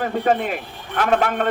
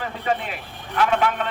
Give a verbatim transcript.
আমরা বাংলাদেশ